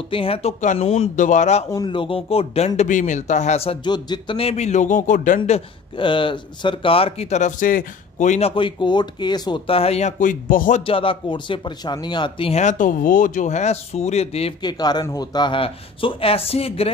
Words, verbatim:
होते हैं तो कानून द्वारा उन लोगों को दंड भी मिलता है। सर जो जितने भी लोगों को दंड सरकार की तरफ से कोई ना कोई कोर्ट केस होता है या कोई बहुत ज़्यादा कोर्ट से परेशानियां आती हैं तो वो जो है सूर्य देव के कारण होता है। सो ऐसे ग्रह